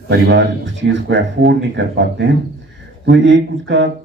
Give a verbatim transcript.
परिवार उस चीज़ को अफोर्ड नहीं कर पाते हैं, तो एक उसका